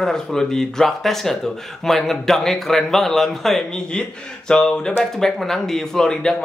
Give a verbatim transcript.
harus perlu di drug test nggak tuh? Main ngedangnya keren banget lawan Miami Heat. So udah back to back menang di Florida.